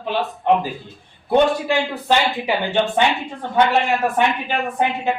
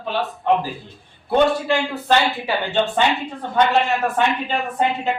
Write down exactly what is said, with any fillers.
plus, अब देखिए cos theta into sin theta में जब sin थीटा से भाग लगाएंगे तो sin थीटा से sin थीटा